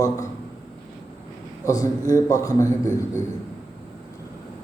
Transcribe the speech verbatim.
ਪੱਖ ਅਸੀਂ ਇਹ ਪੱਖ ਨਹੀਂ ਦੇਖਦੇ